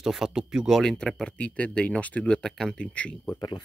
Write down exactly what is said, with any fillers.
ho fatto più gol in tre partite dei nostri due attaccanti in cinque per la